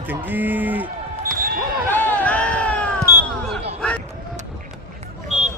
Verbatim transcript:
경기